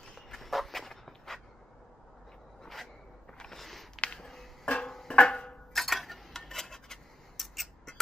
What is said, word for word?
(no speech)